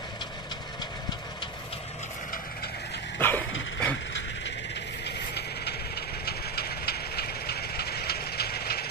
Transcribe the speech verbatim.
(no speech)